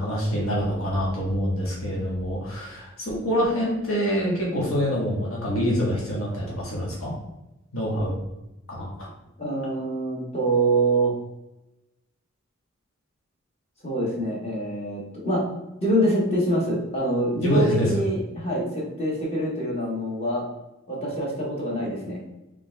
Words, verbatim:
話になるのかなと思うんですけれども、そこら辺って結構そういうのもなんか技術が必要になったりとかするんですか？ノウハウかな。うーんと、そうですね。えーっと、まあ、自分で設定します。あの、自動自分でです。的に、はい、設定してくれるというようなのは、私はしたことがないですね。